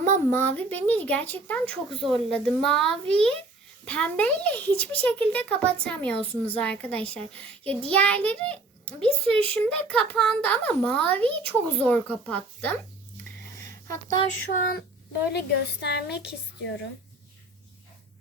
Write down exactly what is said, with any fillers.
Ama mavi beni gerçekten çok zorladı. Maviyi pembeyle hiçbir şekilde kapatamıyorsunuz arkadaşlar. Ya diğerleri bir sürüşümde kapandı ama maviyi çok zor kapattım. Hatta şu an böyle göstermek istiyorum.